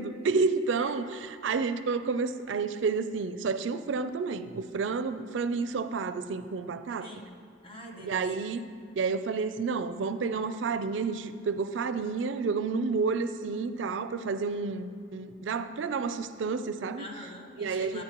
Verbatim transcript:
Então, a gente começou, a gente fez assim, só tinha um frango também. O frango, o franguinho ensopado, assim, com batata. Ai, E delícia. aí, e aí eu falei assim, não, vamos pegar uma farinha, a gente pegou farinha, jogamos num molho assim e tal, pra fazer um, um dar, pra dar uma sustância, sabe? Aham, E um aí a gente